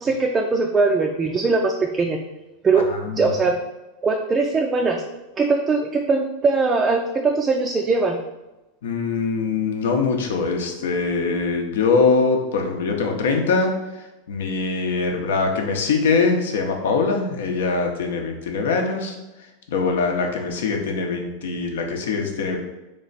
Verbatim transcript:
sé qué tanto se pueda divertir. Yo soy la más pequeña, pero, o sea, cuatro, tres hermanas. ¿Qué, tanto, qué, tanta, ¿Qué tantos años se llevan? Mm, no mucho. Este, yo, por ejemplo, yo tengo treinta. Mi, la que me sigue se llama Paula. Ella tiene veintinueve años. Luego la, la que me sigue tiene veinte, la que sigue tiene